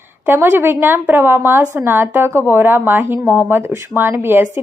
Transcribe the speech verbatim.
તેમજ વિજ્ઞાન પ્રવાહમાં સ્નાતક વોરા માહિન મોહમ્મદ ઉસ્માન બીએસસી